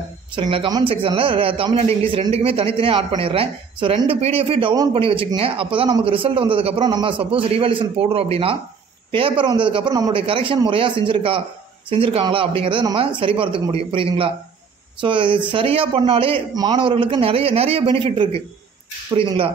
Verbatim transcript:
சரிங்களா. கமெண்ட் செக்ஷனில் Tamil and English ரெண்டுக்குமே தனித்தனியாக ஆட் பண்ணிடுறேன். ஸோ ரெண்டு பிடிஎஃப் டவுன்லோட் பண்ணி வச்சுக்கோங்க. அப்போ தான் நமக்கு ரிசல்ட் வந்ததுக்கப்புறம் நம்ம சப்போஸ் ரீவேல்யூஷன் போடுறோம் அப்படின்னா பேப்பர் வந்ததுக்கப்புறம் நம்மளுடைய கரெக்ஷன் முறையாக செஞ்சுருக்கா செஞ்சுருக்காங்களா அப்படிங்கிறத நம்ம சரி பார்த்துக்க முடியும். புரியுதுங்களா? ஸோ இது சரியாக பண்ணாலே மாணவர்களுக்கு நிறைய நிறைய பெனிஃபிட் இருக்குது. புரியுதுங்களா?